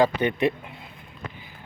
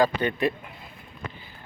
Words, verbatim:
At iti